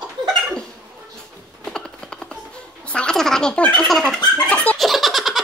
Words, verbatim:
Sayang, aja dapat admin tuh, aja dapat.